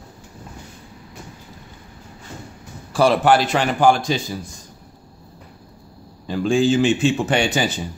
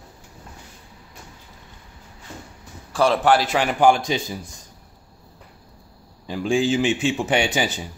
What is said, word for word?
Call it potty training politicians. And believe you me, people pay attention.